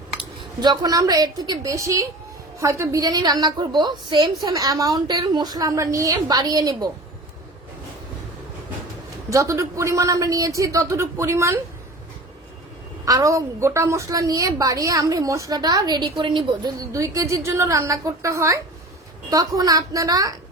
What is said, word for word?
যখন আমরা এর থেকে বেশি হয়তো বিরিয়ানি রান্না করব, সেম সেম অ্যামাউন্টের মশলা আমরা নিয়ে বাড়িয়ে নেব। যতটুকু পরিমাণ আমরা নিয়েছি ততটুকু পরিমাণ আরো গোটা মশলা নিয়ে বাড়িয়ে আমরা মশলাটা রেডি করে নিব। যদি দুই কেজির জন্য রান্না করতে হয় তখন আপনারা